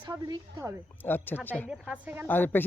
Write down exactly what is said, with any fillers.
সব লিখতে হবে আচ্ছা আচ্ছা আর